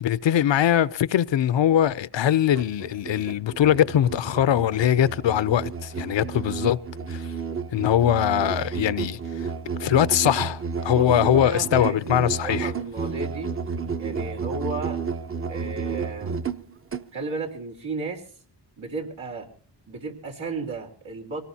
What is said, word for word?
بتتفق معايا في فكرة ان هو هل ال- ال- البطولة جات له متأخرة ولا هي جات له على الوقت، يعني جات له بالظبط ان هو يعني في الوقت الصح هو هو استوى بالمعنى الصحيح. المواضيع دي، يعني هو آه، خلي بالك ان في ناس بتبقى بتبقى ساندة البطل